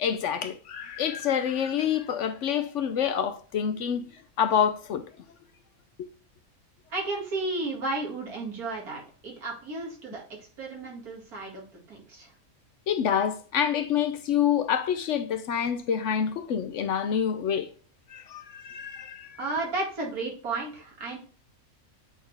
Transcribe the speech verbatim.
Exactly. It's a really p- a playful way of thinking about food. I can see why you would enjoy that. It appeals to the experimental side of the things. It does, and it makes you appreciate the science behind cooking in a new way. Uh, that's a great point. I